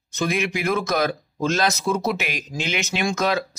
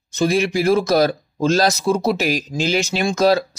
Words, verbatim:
Sudhir पिलूरकर, Ulhas Kurkute, Nilesh Nimkar,